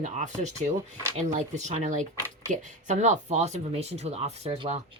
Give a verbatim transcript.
the officers too, and like was trying to like get something about false information to the officer as well.